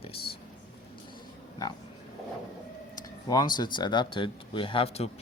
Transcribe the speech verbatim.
this. Now, once it's adapted, we have to